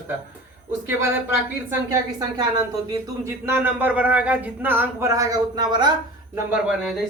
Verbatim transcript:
उसके बाद है प्राकृत संख्या की संख्या अनंत होती है। तुम जितना नंबर बढ़ाएगा, जितना अंक बढ़ाएगा उतना बड़ा नंबर बनेगा।